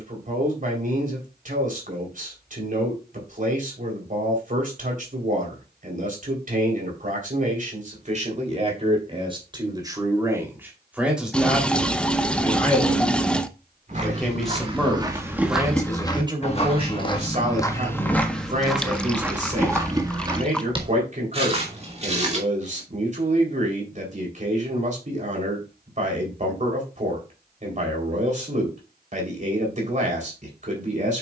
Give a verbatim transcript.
proposed by means of telescopes to note the place where the ball first touched the water, and thus to obtain an approximation sufficiently accurate as to the true range. France is not an island that can be submerged. France is an integral portion of our solid continent. France, at least, is safe. The Major quite concurred, and it was mutually agreed that the occasion must be honored by a bumper of port, and by a royal salute. By the aid of the glass, it could be ascertained